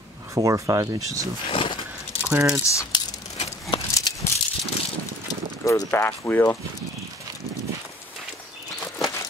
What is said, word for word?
four or five inches of clearance. Go to the back wheel.